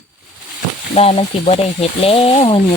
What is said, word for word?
บ้านมันสิบ่ได้เห็ดแล้วมื้อนี้